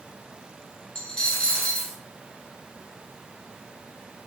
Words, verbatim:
(no speech)